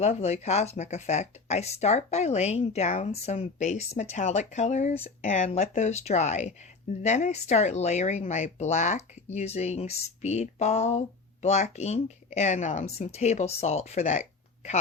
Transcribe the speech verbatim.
lovely cosmic effect, I start by laying down some base metallic colors and let those dry. Then I start layering my black using Speedball black ink and um, some table salt for that